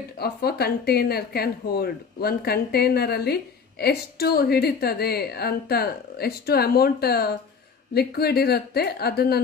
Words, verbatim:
Of a container can hold. ಒಂದು container ಅಲ್ಲಿ ಎಷ್ಟು ಹಿಡಿತದೆ ಅಂತ, ಎಷ್ಟು ಅಮೌಂಟ್ ಲಿಕ್ವಿಡ್ ಇರುತ್ತೆ ಅದನ್ನ